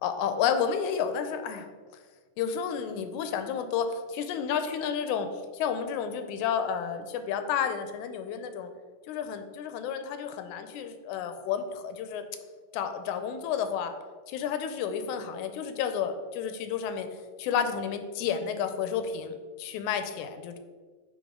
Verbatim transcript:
哦哦，我我们也有，但是哎呀，有时候你不想这么多，其实你要去的那种像我们这种就比较呃，像比较大一点的城市，纽约那种，就是很就是很多人他就很难去呃活和就是找找工作的话，其实他就是有一份行业，就是叫做就是去路上面去垃圾桶里面捡那个回收瓶去卖钱，就